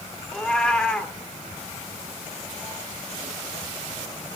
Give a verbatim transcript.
(no speech)